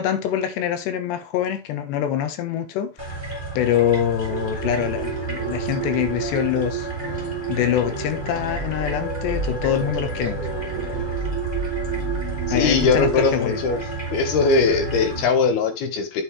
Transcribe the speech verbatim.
tanto por las generaciones más jóvenes que no, no lo conocen mucho, pero claro, la, la gente que creció en los de los ochenta en adelante, todo, todo el mundo los quiere mucho. Sí, yo recuerdo mucho eso de, de Chavo del Ocho y Chespirito.